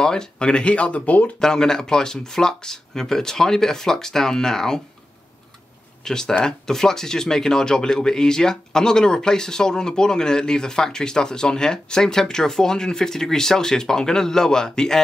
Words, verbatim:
I'm going to heat up the board, then I'm going to apply some flux. I'm going to put a tiny bit of flux down now, just there. The flux is just making our job a little bit easier. I'm not going to replace the solder on the board, I'm going to leave the factory stuff that's on here. Same temperature of four hundred fifty degrees Celsius, but I'm going to lower the air